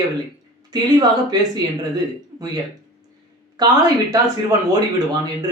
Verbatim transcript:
தெளிவாக பேசு என்றது முயல். காலை விட்டால் சிறுவன் ஓடி விடுவான் என்று